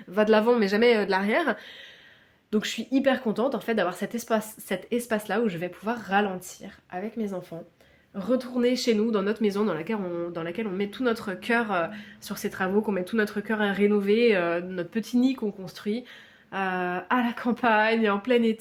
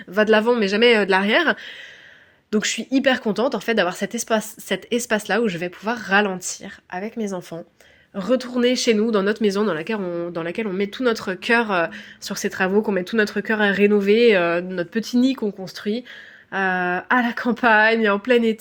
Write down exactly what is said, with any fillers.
va de l'avant mais jamais euh, de l'arrière. Donc je suis hyper contente en fait d'avoir cet espace, cet espace-là où je vais pouvoir ralentir avec mes enfants, retourner chez nous, dans notre maison dans laquelle on, dans laquelle on met tout notre cœur euh, sur ces travaux, qu'on met tout notre cœur à rénover, euh, notre petit nid qu'on construit, euh, à la campagne, en plein été.